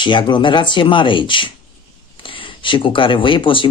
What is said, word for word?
și aglomerație mare aici și cu care vă e posibil